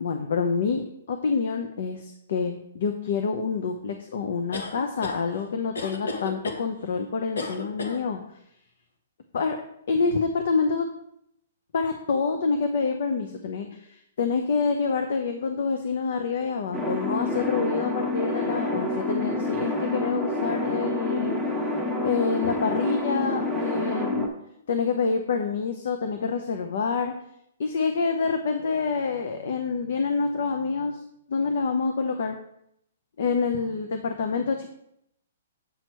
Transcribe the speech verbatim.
Bueno, pero mi opinión es que yo quiero un dúplex o una casa, algo que no tenga tanto control por encima mío. Para- en el departamento, para todo tenés que pedir permiso, tenés, tenés que llevarte bien con tus vecinos de arriba y abajo, no hacer ruido a partir de las once, tenés, si es que querés usar el, eh, la parrilla, eh, tenés que pedir permiso, tenés que reservar. Y si es que de repente en- vienen nuestros amigos, ¿dónde les vamos a colocar? En el departamento.